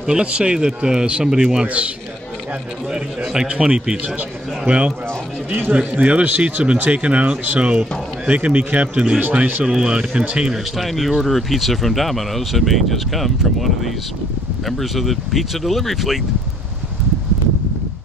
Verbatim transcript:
But let's say that uh, somebody wants like twenty pizzas. Well, the, the other seats have been taken out, so they can be kept in these nice little uh, containers. Next time you order a pizza from Domino's, it may just come from one of these members of the pizza delivery fleet.